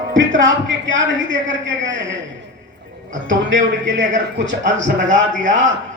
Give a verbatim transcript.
पितर आपके क्या नहीं दे करके गए हैं, तुमने उनके लिए अगर कुछ अंश लगा दिया